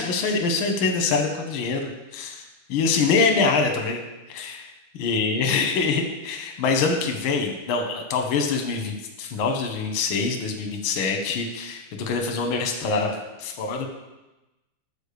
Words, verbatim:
eu só, eu só entrei nessa área por dinheiro. E assim, nem é minha área também. E... Mas ano que vem, não, talvez dois mil e vinte, final de dois mil e vinte e seis, dois mil e vinte e sete, eu tô querendo fazer um mestrado fora.